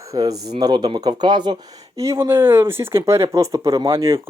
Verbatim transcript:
з народами Кавказу. І вони, Російська імперія просто переманює